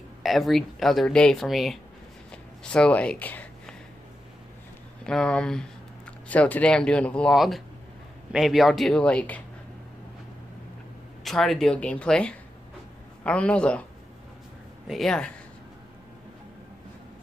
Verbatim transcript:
every other day for me. So, like, um, so today I'm doing a vlog. Maybe I'll do, like, try to do a gameplay. I don't know, though. But, yeah.